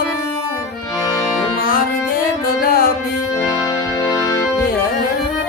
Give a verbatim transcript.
(no speech)